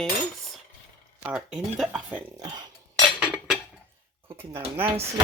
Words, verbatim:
Eggs are in the oven, cooking down nicely.